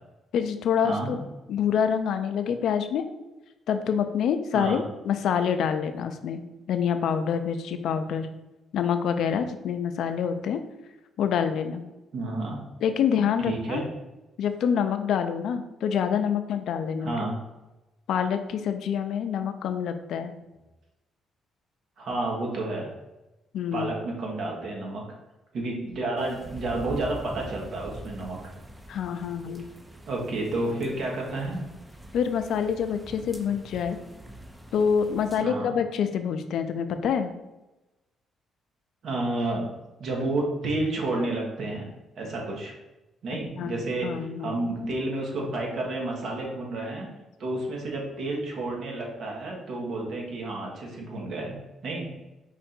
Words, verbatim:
फिर थोड़ा उसको हाँ भूरा रंग आने लगे प्याज में, तब तुम अपने सारे हाँ मसाले डाल लेना उसमें। धनिया पाउडर, मिर्ची पाउडर, नमक वगैरह जितने मसाले होते हैं वो डाल लेना। हाँ। लेकिन ध्यान ठीक रखना, है। जब तुम नमक डालो ना तो ज़्यादा नमक मत डाल देना, ठीक? हाँ पालक की सब्जियों में नमक कम लगता है। हाँ वो तो है। हम्म। पालक में कम डालते हैं नमक, क्योंकि ज्यादा ज्यादा बहुत ज्यादा पता चलता है उसमें नमक। हाँ हाँ हाँ। ओके, तो फिर क्या करना है? फिर मसाले जब अच्छे से भुन जाए, तो मसाले कब हाँ अच्छे से भूनते हैं तुम्हें पता है? अ, जब वो तेल छोड़ने लगते हैं, ऐसा कुछ नहीं, हाँ जैसे हाँ हाँ। हम तेल में उसको फ्राई कर रहे हैं, मसाले भून रहे हैं, तो उसमें से जब तेल छोड़ने लगता है तो बोलते हैं कि हाँ अच्छे से भून गए। नहीं।